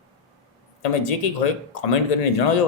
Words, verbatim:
તમે જે કંઈક હોય કોમેન્ટ કરીને જણાવજો.